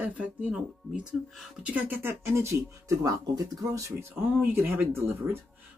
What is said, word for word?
In fact, you know, me too. But you got to get that energy to go out, go get the groceries. Oh, you can have it delivered.